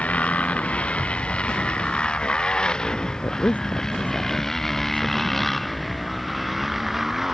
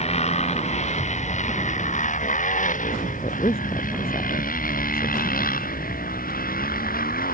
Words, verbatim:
It is twenty-seven.